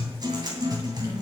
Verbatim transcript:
(no speech)